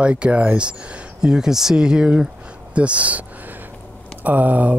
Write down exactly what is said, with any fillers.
Right, guys, you can see here this uh,